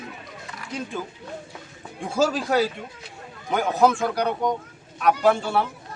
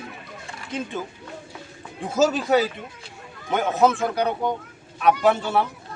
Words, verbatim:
কিন্তু দুখৰ বিষয় এইটো মই অসম চৰকাৰকো আহ্বান জনাম